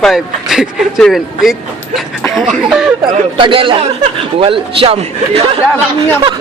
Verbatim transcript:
five, six, seven, eight. Tagal lang. Wal, siyam. Siyam.